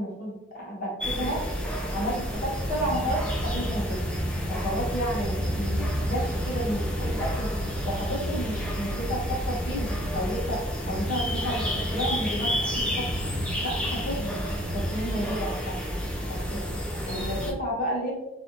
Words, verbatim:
المفروض بكتبها على نفس الخط كده على طرف قبل ما انزل. فخلاص يعني جبت كده الوقت وحطيت الموسيقى تفكر فيه او لسه او مش عارف مش عارف رغم ان دماغي لا حطيت بس هي هي القطعه بقى اللي